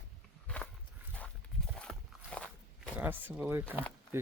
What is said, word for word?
Краса велика.